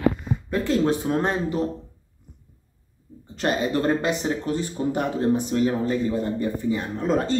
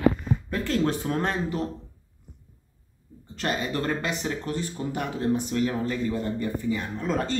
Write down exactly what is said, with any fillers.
Perché in questo momento, cioè, dovrebbe essere così scontato che Massimiliano Allegri vada via a fine anno? Allora, io